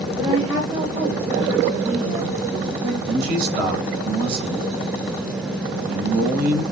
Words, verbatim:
When she stopped, Melissa, knowing